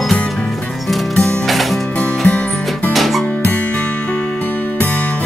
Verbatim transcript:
(no speech)